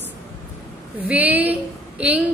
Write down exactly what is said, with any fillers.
weighing